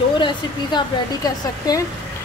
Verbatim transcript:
दो रेसिपीज़ आप रेडी कर सकते हैं।